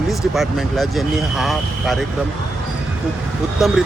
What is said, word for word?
police डिपार्टमेंटला ज्यांनी हा कार्यक्रम खूप उत्तमरित्या